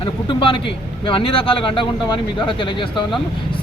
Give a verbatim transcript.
ఆయన కుటుంబానికి మేము అన్ని రకాలుగా అండగా ఉంటామని మీ ద్వారా తెలియజేస్తూ ఉన్నాము.